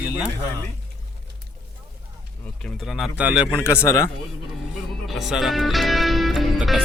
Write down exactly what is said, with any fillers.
ना. ओके मित्रांनो, आता आलोय आपण कसारा. कसारा